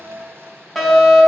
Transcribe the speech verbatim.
(no speech)